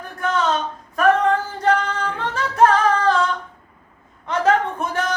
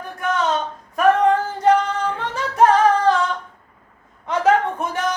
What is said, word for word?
का सर्वंजाम न था, अदब खुदा